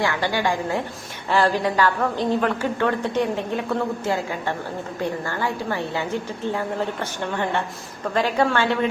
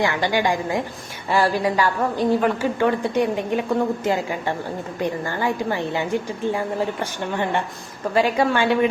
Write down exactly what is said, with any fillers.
ഞാൻ തന്നെ ഇടായിരുന്നത്. പിന്നെന്താ അപ്പം ഇനി ഇവൾക്ക് ഇട്ട് കൊടുത്തിട്ട് എന്തെങ്കിലുമൊക്കെ ഒന്ന് കുത്തി അരക്കണ്ട. ഇനിയിപ്പോൾ പെരുന്നാളായിട്ട് മൈലാഞ്ചി ഇട്ടിട്ടില്ല എന്നുള്ളൊരു പ്രശ്നം വേണ്ട. അപ്പം ഇവരൊക്കെ അമ്മാൻ്റെ വീട്